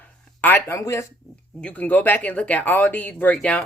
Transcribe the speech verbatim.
I, I'm just, you can go back and look at all these breakdowns